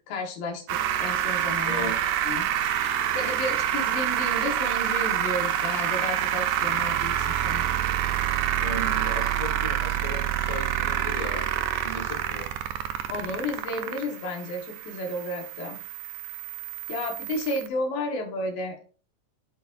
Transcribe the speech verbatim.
karşılaştık en son zamanlarda. Ya da bir açık izleyeyim değil de sonuncu izliyoruz genelde belki başlayan olduğu için. Olur, izleyebiliriz bence. Çok güzel olur hatta. Ya bir de şey diyorlar ya böyle